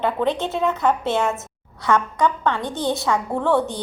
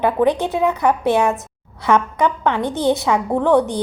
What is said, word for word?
করে কেটে রাখা পেঁয়াজ, হাফ কাপ পানি দিয়ে শাকগুলো দিয়ে